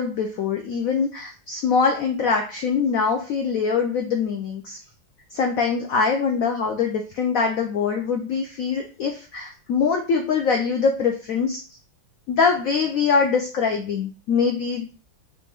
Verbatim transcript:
before. Even small interaction now feel layered with the meanings. Sometimes I wonder how the different that the world would be feel if more people value the preference the way we are describing. Maybe